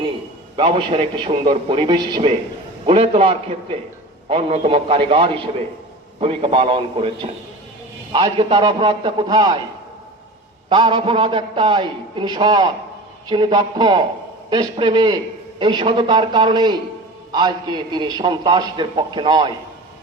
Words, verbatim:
ব্যবসায়ের একটি সুন্দর পরিবেশ হিসেবে গড়ে তোলার ক্ষেত্রে অন্যতম কারিগর হিসেবে ভূমিকা পালন করেছেন। আজকে তার অপরাধটা কোথায়? তার অপরাধ একটাই, তিনি সৎ, তিনি দক্ষ, দেশপ্রেমিক। এই সততার কারণেই আজকে তিনি সন্ত্রাসীদের পক্ষে নয়,